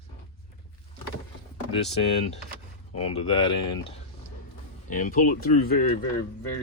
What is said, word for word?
this end onto that end and pull it through very, very, very